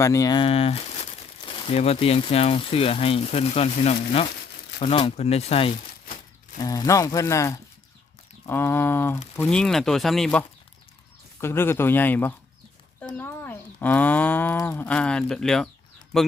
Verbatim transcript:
วันนี้เดี๋ยวว่าเตียงจะเอาเสื้อให้เพื่อนก้อนพี่น้องเนาะเพราะน้องเพื่อนได้ใส่น้องเพื่อนนะอ๋อผู้หญิงนะตัวซ้ำนี่บ่ก็เรื่องกับตัวใหญ่บ่ตัวน้อยอ๋ออ่าเดี๋ยวเบิ่ง